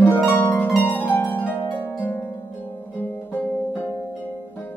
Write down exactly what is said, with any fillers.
(no speech)